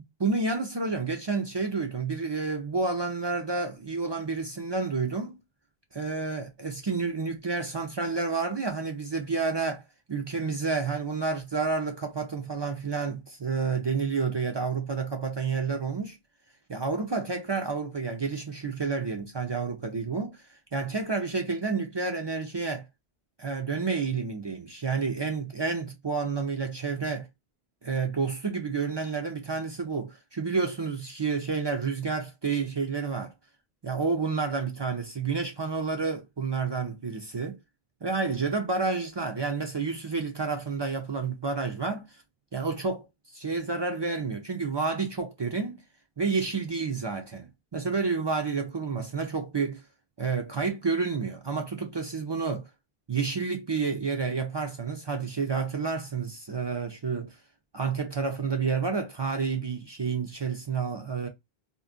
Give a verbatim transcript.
Bunun yanı sıra hocam geçen şey duydum. Bir e, bu alanlarda iyi olan birisinden duydum. E, eski nü- nükleer santraller vardı ya hani bize bir ara ülkemize hani bunlar zararlı kapatın falan filan e, deniliyordu ya da Avrupa'da kapatan yerler olmuş. Ya Avrupa tekrar Avrupa ya gelişmiş ülkeler diyelim sadece Avrupa değil bu. Yani tekrar bir şekilde nükleer enerjiye e, dönme eğilimindeymiş. Yani en en bu anlamıyla çevre e, dostu gibi görünenlerden bir tanesi bu. Şu biliyorsunuz şey- şeyler rüzgar değil şeyleri var. Ya o bunlardan bir tanesi. Güneş panoları bunlardan birisi. Ve ayrıca da barajlar. Yani mesela Yusufeli tarafında yapılan bir baraj var. Yani o çok şeye zarar vermiyor. Çünkü vadi çok derin ve yeşil değil zaten. Mesela böyle bir vadide kurulmasına çok bir e, kayıp görünmüyor. Ama tutup da siz bunu yeşillik bir yere yaparsanız hadi şeyde hatırlarsınız e, şu Antep tarafında bir yer var da tarihi bir şeyin içerisine